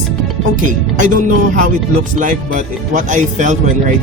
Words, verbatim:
okay, I don't know how it looks like, but what I felt when riding